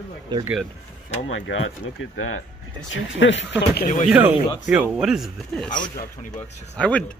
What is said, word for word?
They're good. Oh my god, look at that. This drink's like fucking yo, yo, what is this? I would drop twenty bucks. Just I would,